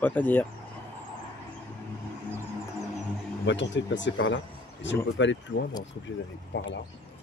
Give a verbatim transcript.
Pas dire. On va tenter de passer par là. Et si on ne peut pas aller plus loin, ben on sera obligé d'aller par là.